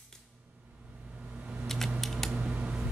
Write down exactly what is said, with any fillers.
(no speech)